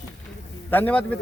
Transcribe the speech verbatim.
धन्यवाद मित्र.